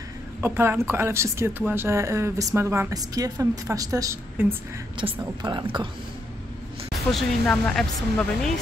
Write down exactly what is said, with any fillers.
Opalanko, ale wszystkie tatuaże wysmarowałam S P F-em, twarz też, więc czas na opalanko. Tworzyli nam na Epson nowe miejsce.